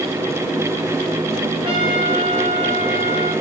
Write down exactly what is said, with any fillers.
(no speech)